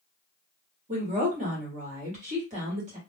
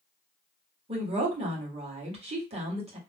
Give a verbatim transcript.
When Grognon arrived, she found the town